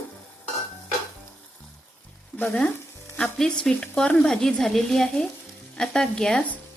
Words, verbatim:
बघा आपली sweet corn भाजी झालेली आहे. आता गॅस